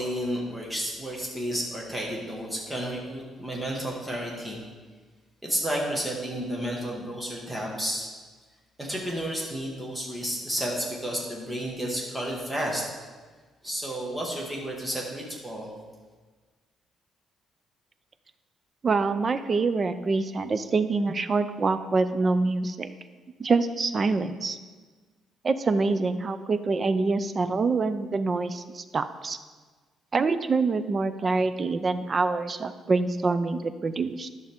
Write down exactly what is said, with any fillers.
in work, workspace or tidy notes can recruit my mental clarity. It's like resetting the mental browser tabs. Entrepreneurs need those resets because the brain gets crowded fast. So, what's your favorite reset ritual? Well, my favorite reset is taking a short walk with no music, just silence. It's amazing how quickly ideas settle when the noise stops. I return with more clarity than hours of brainstorming could produce.